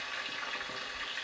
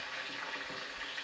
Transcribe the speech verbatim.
(no speech)